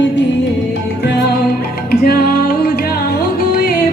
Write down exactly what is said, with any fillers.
দিয়ে যাও যাও